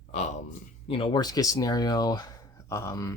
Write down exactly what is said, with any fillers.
Um, you know, worst case scenario, um,